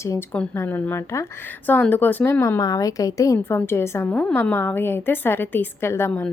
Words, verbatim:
చేయించుకుంటున్నాను అనమాట. సో అందుకోసమే మా మావయ్యకి అయితే ఇన్ఫామ్ చేశాము. మా మావయ్య అయితే సరే తీసుకెళ్దాం